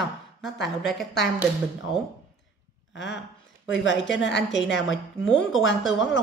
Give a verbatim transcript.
nó tạo ra cái tam đình bình ổn. Đó. Vì vậy cho nên anh chị nào mà muốn cơ quan tư vấn